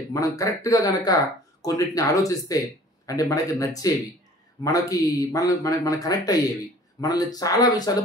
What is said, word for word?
మనం కరెక్ట్గా కనుక కొన్నిటిని ఆలోచిస్తే, అంటే మనకి నచ్చేవి, మనకి మన మన మన కనెక్ట్ అయ్యేవి, మనల్ని చాలా విషయాలు